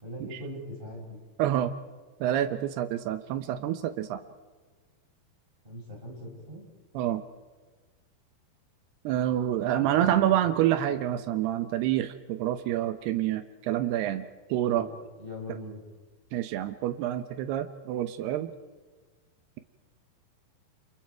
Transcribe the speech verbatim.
هنعمل كل التسعات دي. اهو. ثلاثة تسعة تسعة خمسة خمسة تسعة. خمسة خمسة تسعة. اه. آه، معلومات عامة بقى عن كل حاجة، مثلا بقى عن تاريخ، جغرافيا، كيمياء، الكلام ده يعني، كورة. يلا يلا بينا. ماشي يا عم، خد بقى انت كده أول سؤال.